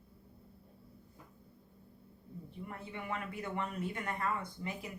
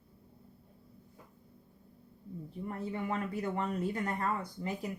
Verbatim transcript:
You might even want to be the one leaving the house, making